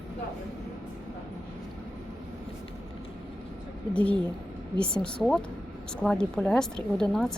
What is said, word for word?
Дві вісімсот в складі поліестер і одинадцять